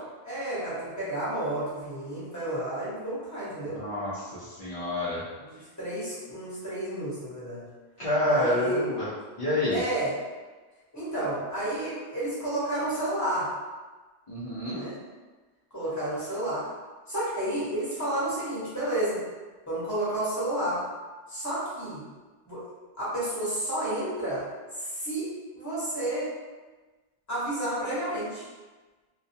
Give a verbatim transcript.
É, cara, tem que pegar a moto, vir, vai lá e voltar, entendeu? Nossa senhora. Uns três, uns três minutos, na verdade. Aí, Caramba. E aí? é, então, aí eles colocaram o celular, Uhum. né? Colocaram o celular. Só que aí eles falaram o seguinte, beleza, vamos colocar o celular. Só que a pessoa só entra se você avisar previamente.